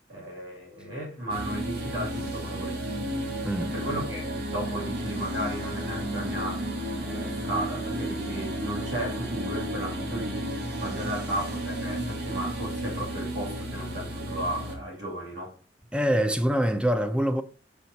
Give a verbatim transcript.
eh, ma non gli si dà tutto valore. Mm. Per quello che dopo dici magari non è neanche la mia eh, strada, perché dici non c'è futuro in quell'ambito lì, ma in realtà potrebbe esserci, ma forse è proprio il posto che non dà il futuro a- ai giovani, no? Eh, sicuramente, guarda, quello